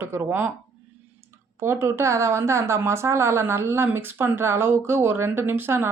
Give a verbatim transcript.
போட்டுக்கிடுவோம். போட்டுவிட்டு அதை வந்து அந்த மசாலாவில் நல்லா மிக்ஸ் பண்ணுற அளவுக்கு ஒரு ரெண்டு நிமிஷம்